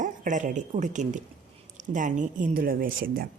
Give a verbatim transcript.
అక్కడ రెడీ ఉడికింది. దాన్ని ఇందులో వేసేద్దాం.